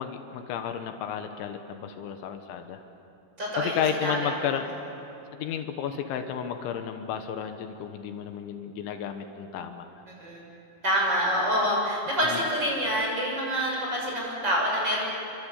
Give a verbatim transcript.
Mag magkakaroon ng pakalat-kalat na basura sa kalsada. Totoo Kasi yung kahit naman sinabi mo. magkaroon sa tingin ko po kasi kahit naman magkaroon ng basurahan diyan kung hindi mo naman 'yun ginagamit ng tama. Mm, tama, oo, oo. Napansin ko Hmm. din 'yan, yung mga napapansin akong tao na meron